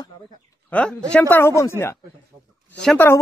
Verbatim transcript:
Hah? Center hubung sini. Center hubung.